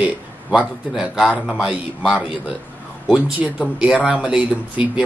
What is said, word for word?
വധത്തിന് കാരണമായി മാറിയത്. ഒഞ്ചിയത്തും ഏറാമലയിലും C P M